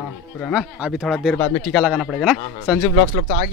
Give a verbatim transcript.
पूरा ना। अभी थोड़ा देर बाद में टीका लगाना पड़ेगा ना। संजू ब्लॉग्स लोग तो आ